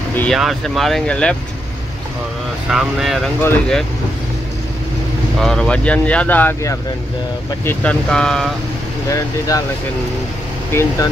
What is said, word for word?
अभी यहाँ से मारेंगे लेफ्ट और सामने रंगोली गेट। और वजन ज़्यादा आ गया फ्रेंड, पच्चीस टन का गारंटी था लेकिन तीन टन